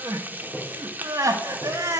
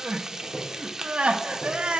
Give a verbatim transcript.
(no speech)